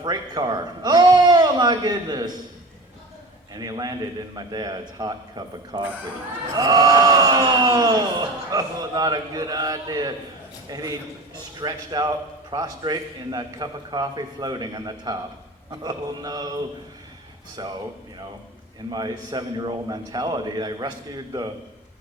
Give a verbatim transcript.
freight car. Oh my goodness. And he landed in my dad's hot cup of coffee. Oh, oh not a good idea. And he stretched out prostrate in that cup of coffee floating on the top. Oh no. So, you know, in my seven-year-old mentality, I rescued the